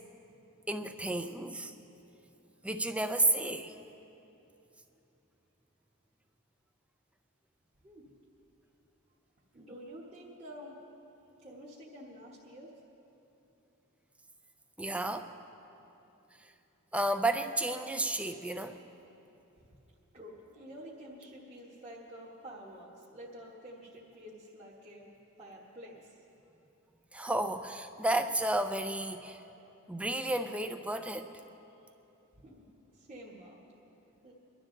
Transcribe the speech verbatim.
in the things which you never say. Do you think um, chemistry can last years? Yeah, uh, but it changes shape, you know. True. Early chemistry feels like a fireworks. Later chemistry feels like a fireplace. Oh, that's a very brilliant way to put it. Same. Uh,